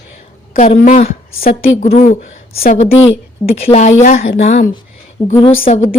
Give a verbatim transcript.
कर्मा सतगुरु सबदे दिखलाया राम, गुरु सबदे